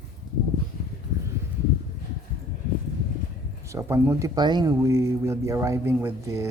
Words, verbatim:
So upon multiplying, we will be arriving with the